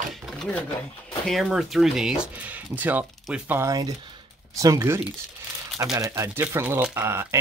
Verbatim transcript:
And we're going to hammer through these until we find some goodies. I've got a, a different little uh,